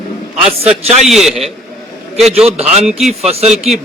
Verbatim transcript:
आज सच्चाई ये है कि जो धान की फसल की